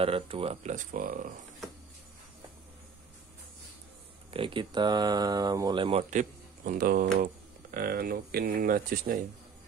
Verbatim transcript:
dua belas volt. Oke, kita mulai modif untuk anu pin najisnya ya.